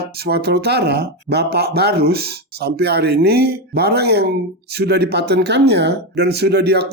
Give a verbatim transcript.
Sumatera Utara, Bapak Barus, sampai hari ini barang yang sudah dipatenkannya dan sudah diakui